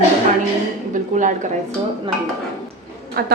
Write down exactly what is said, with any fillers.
आणि बिलकुल ॲड करायचं नाही. आता